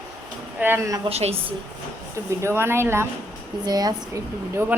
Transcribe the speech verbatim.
রান্না বসাইছি, একটু ভিডিও বানাইলাম, যে আজকে একটু ভিডিও